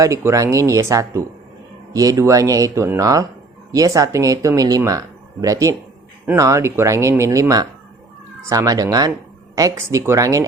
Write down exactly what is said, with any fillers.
dikurangin Y satu. Y dua nya itu nol, Y satu nya itu min lima. Berarti nol dikurangin min lima sama dengan X dikurangin